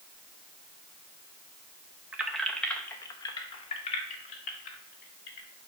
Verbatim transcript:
(no speech)